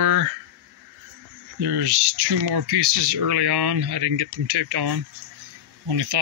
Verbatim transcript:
There's two more pieces early on. I didn't get them taped on. Only thought